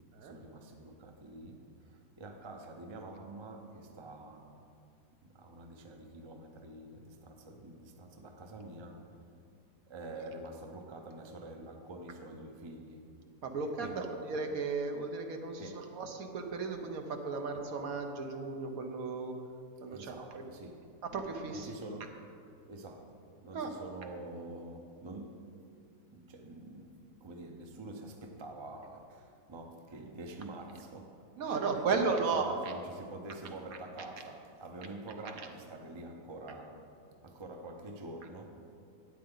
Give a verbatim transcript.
sono rimasti bloccati a casa di mia mamma, che sta a una decina di chilometri di distanza, di distanza da casa mia. È rimasta bloccata mia sorella con i suoi due figli. Ma bloccata vuol dire che, vuol dire che non si sono mossi in quel periodo, quindi hanno fatto da marzo a maggio, giugno, quando, quando esatto, c'è. Sì. Ah, proprio fissi. Sono, esatto, non ah. si sono, non, cioè, come dire, nessuno si aspettava, no, che il dieci marzo. No, no, quello no. Non ci si potesse muovere da casa. Avevamo in programma di stare lì ancora, ancora qualche giorno.